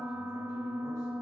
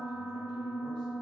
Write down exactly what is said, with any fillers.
Protein, of course.